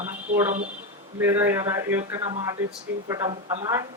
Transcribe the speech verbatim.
అనకపోవడము లేదా ఎవరికైనా మాట ఇవ్వడం అలాంటి